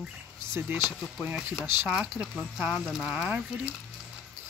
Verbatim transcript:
Você deixa que eu ponho aqui da chácara plantada na árvore.